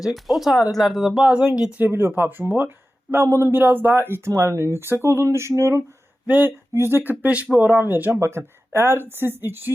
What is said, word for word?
O tarihlerde de bazen getirebiliyor P U B G Mobile. Ben bunun biraz daha ihtimalinin yüksek olduğunu düşünüyorum. Ve yüzde kırk beş bir oran vereceğim. Bakın eğer siz X